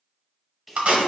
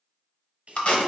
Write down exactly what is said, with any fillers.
(no speech)